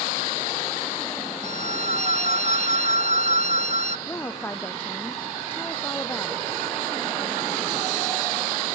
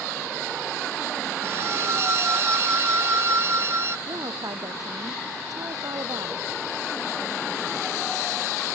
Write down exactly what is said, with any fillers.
Well, cried D'Artagnan, tell us all about it.